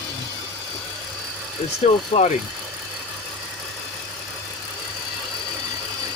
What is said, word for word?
It's still flooding.